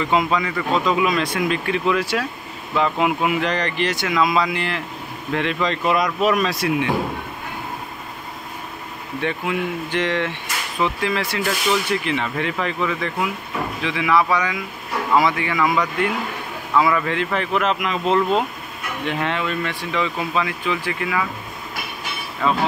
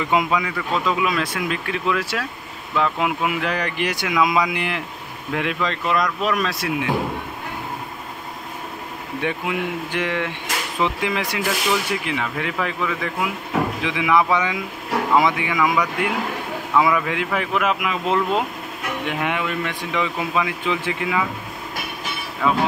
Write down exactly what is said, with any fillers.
ওই কোম্পানিতে কতগুলো মেশিন বিক্রি করেছে বা কোন কোন জায়গায় গিয়েছে নাম্বার নিয়ে ভেরিফাই করার পর মেশিন নিন। দেখুন যে সত্যি মেশিনটা চলছে কি না, ভেরিফাই করে দেখুন। যদি না পারেন আমাদেরকে নাম্বার দিন, আমরা ভেরিফাই করে আপনাকে বলবো যে হ্যাঁ ওই মেশিনটা ওই কোম্পানির চলছে কি না। এখন